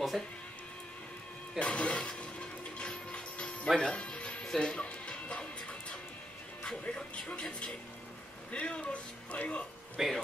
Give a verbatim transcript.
¿Conoces? Buena, sí. Pero